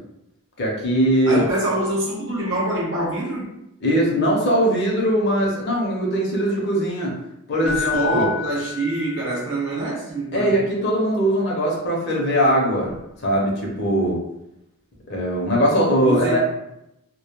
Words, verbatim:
Que Aí o aqui, pessoal usa o suco do limão para limpar o vidro? isso, não só o vidro, mas, não, utensílios de cozinha. Por As exemplo, copas, as xícaras, caminhonetes, esse tipo de é, e coisa. aqui todo mundo usa um negócio para ferver água, sabe? Tipo, é, um negócio, é, Cozi...